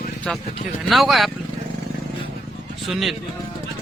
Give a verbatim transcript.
चालतं, ठीक आहे. नाव काय आपलं? सुनील.